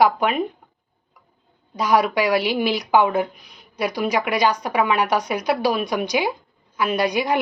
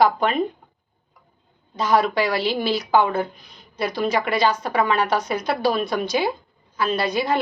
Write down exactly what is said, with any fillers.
आपण दहा रुपयेवाली milk powder जर तुमच्याकडे जास्त प्रमाणात असेल तर दोन चमचे अंदाजे घाला.